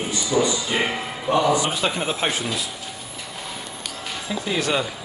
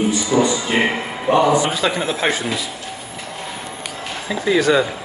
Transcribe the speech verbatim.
I'm just looking at the potions. I think these are